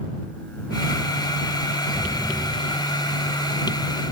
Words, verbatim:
(no speech)